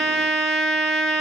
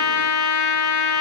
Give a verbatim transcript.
(no speech)